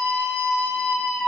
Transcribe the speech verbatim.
(no speech)